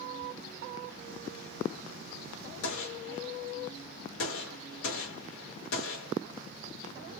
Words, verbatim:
(no speech)